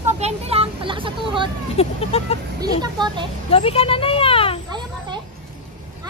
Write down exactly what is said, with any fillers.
twenty lang, palakas sa tuhod. Bili ka po, te. Gabi ka na na ya. Ayaw mo, te.